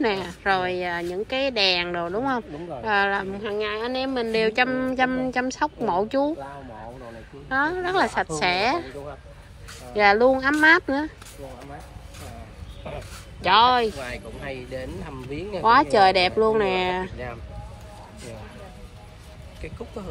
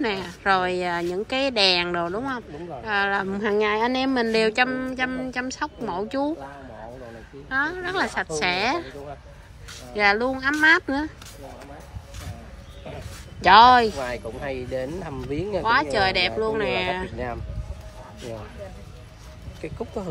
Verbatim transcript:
nè, rồi à, những cái đèn đồ đúng không? Đúng rồi. À, làm hàng ngày anh em mình đều chăm chăm chăm sóc mộ chú. Đó, rất là sạch sẽ và luôn ấm áp nữa. Trời ơi, cũng hay đến thăm viếng quá trời đẹp luôn nè. Cái cúc